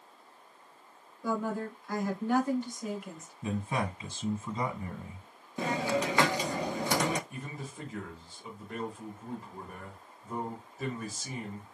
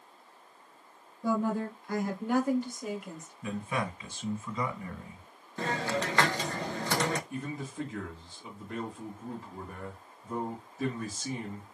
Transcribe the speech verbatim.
Well, Mother, I have nothing to say against it. In fact, I soon forgot Mary. Even the figures of the baleful group were there, though dimly seen.